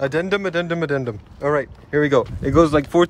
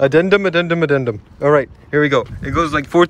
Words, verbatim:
Addendum, addendum, addendum. All right, here we go. It goes like four